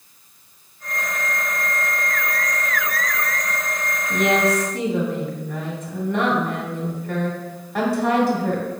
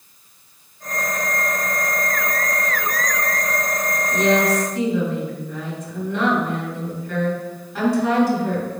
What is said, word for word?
Yes, you look into right. I'm not mad with her. I'm tied to her.